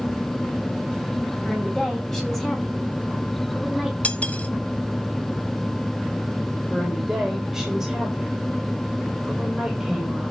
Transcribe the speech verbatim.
On the day, she was happy. A little late. During the day, she was happy. But when night came on,